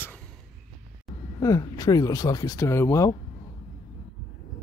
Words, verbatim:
Yeah, tree looks like it's doing well.